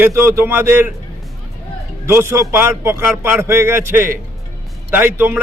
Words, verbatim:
এ তো তোমাদের দুশো পার পকার পার হয়ে গেছে, তাই তোমরা